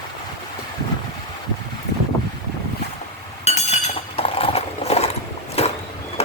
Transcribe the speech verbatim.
(no speech)